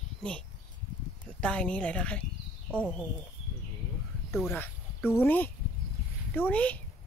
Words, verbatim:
นี่อยู่ใต้นี้เลยนะคะโอ้โหดูนะดูนี่ดูนี่